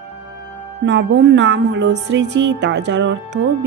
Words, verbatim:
নবম নাম হলো সৃজিতা, যার অর্থ